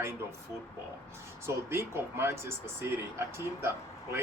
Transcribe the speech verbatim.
kind of football. So think of Manchester City, a team that